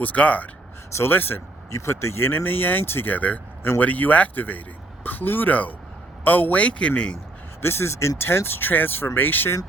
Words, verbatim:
was God. So listen, you put the yin and the yang together, and what are you activating? Pluto, awakening. This is intense transformation